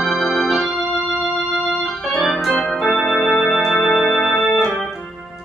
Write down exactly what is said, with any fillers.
(no speech)